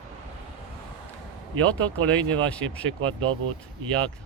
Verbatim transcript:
I oto kolejny właśnie przykład, dowód, jak